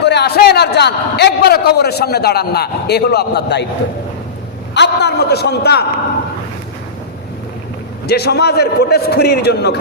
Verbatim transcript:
করে আসেন আর যান, একবারে কবরের সামনে দাঁড়ান না। এ হলো আপনার দায়িত্ব। আপনার মতো সন্তান যে সমাজের কোটেজখুরির জন্য